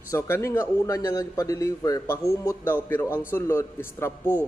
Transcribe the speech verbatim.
So kani nga una niya nga gipa-deliver pahumot daw pero ang sulod is trapo.